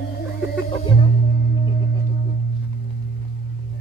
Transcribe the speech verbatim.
Okay.